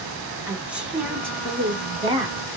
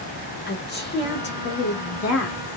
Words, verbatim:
I can't believe that.